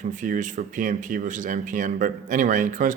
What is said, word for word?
confused for P N P versus N P N. But anyway, Cohen's